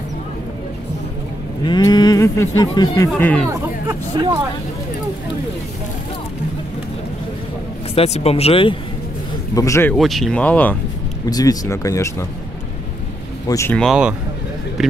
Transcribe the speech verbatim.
음. Кстати, бомжей, бомжей очень мало. Удивительно, конечно. Очень мало.